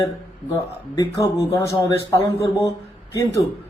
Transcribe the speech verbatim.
বিক্ষোভ ও গণসমাবেশ পালন করব, কিন্তু